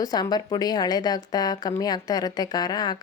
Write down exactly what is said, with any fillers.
ಸಾಂಬಾರ್ ಪುಡಿ ಹಳೇದಾಗ್ತಾ ಕಮ್ಮಿ ಆಗ್ತಾ ಇರುತ್ತೆ ಖಾರ. ಆ